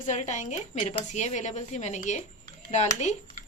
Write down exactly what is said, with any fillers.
Result आएंगे। मेरे पास ये अवेलेबल थी, मैंने ये डाल ली